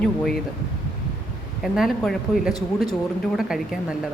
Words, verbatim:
പോയത്. എന്നാലും കുഴപ്പമില്ല, ചൂട് ചോറിൻ്റെ കൂടെ കഴിക്കാൻ നല്ലതാണ്.